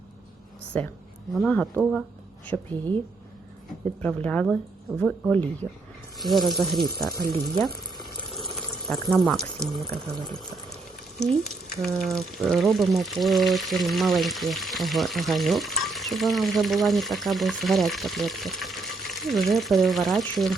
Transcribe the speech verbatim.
Все, вона готова, щоб її відправляли в олію. Вже розогріта олія, так, на максимум, як говориться. І е, робимо потім маленький огоньок, щоб вона вже була не така, бо згорять котлетки. І вже переворачуємо